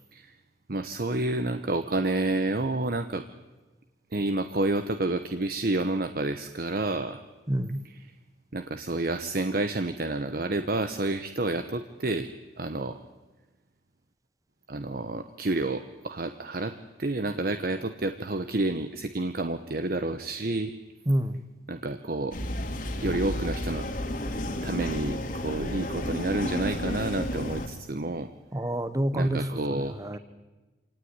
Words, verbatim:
まあそういうなんかお金をなんか、ね、今雇用とかが厳しい世の中ですから、うん。なんかそういう斡旋会社みたいなのがあれば、そういう人を雇ってあのあの給料をは払ってなんか誰か雇ってやった方が綺麗に責任感持ってやるだろうし、うん。なんかこうより多くの人のためにこういいことになるんじゃないかななんて思いつつも、ああ、同なんか感です。それ。こうはい。